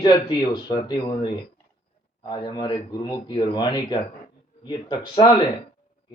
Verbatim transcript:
थी वो स्वाति हो रही है। आज हमारे गुरुमुखी और वाणी का ये टकसाल है